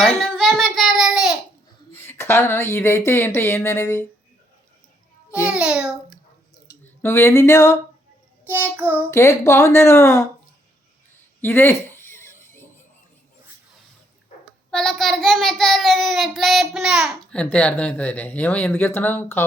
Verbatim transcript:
కాదు ఇదైతే ఏంటో ఏందనేది నువ్వేం తిన్నావు కేక్ బాగుందను ఇదే వాళ్ళకి అర్థమవుతుంది ఎట్లా చెప్పినా అంతే అర్థమవుతుంది ఏమో ఎందుకు ఎత్తున్నావు